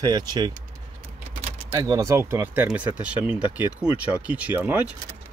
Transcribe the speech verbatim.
helyettség. Megvan az autónak természetesen mind a két kulcsa, a kicsi, a nagy.